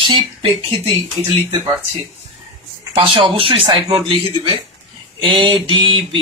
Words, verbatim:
সেই প্রেক্ষিতেই এটা লিখতে পারছি। পাশে অবশ্যই সাইড নোট লিখে দিবে এ ডি বি।